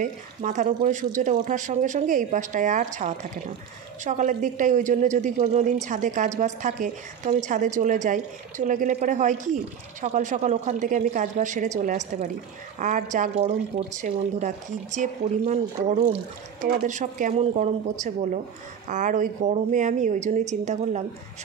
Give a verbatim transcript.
মাথার উপরে সূর্যটা ওঠার সঙ্গে সঙ্গে এই পাশটায় আর ছাওয়া থাকে না। সকালের দিকটাই ওই জন্য যদি কোনো দিন ছাদে কাজবাজ থাকে তো আমি ছাদে চলে যাই। চলে গেলে পরে হয় কি, সকাল সকাল ওখান থেকে আমি কাজবাজ সেরে চলে আসতে পারি। আর যা গরম পড়ছে বন্ধুরা, কী যে পরিমাণ গরম, তোমাদের সব কেমন গরম পড়ছে বলো। আর ওই গরমে আমি ওই জন্যই চিন্তা করলাম